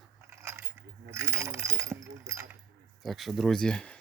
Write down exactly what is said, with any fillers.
Так що, друзі,